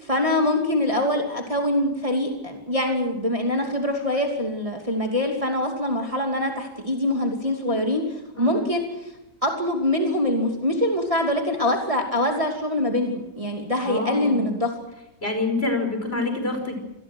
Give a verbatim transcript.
فأنا ممكن الأول أكوّن فريق، يعني بما إن أنا خبرة شوية في ال في المجال، فأنا واصلة لمرحلة إن أنا تحت إيدي مهندسين صغيرين، ممكن أطلب منهم المس مش المساعدة ولكن أوزّع أوزّع الشغل ما بينهم، يعني ده هيقلل من آه. الضغط. يعني أنتِ لمّا بيكون عليكِ ضغط